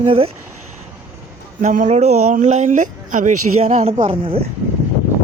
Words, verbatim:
നമ്മളോട് ഓൺലൈനിൽ അപേക്ഷിക്കാനാണ് പറഞ്ഞത്.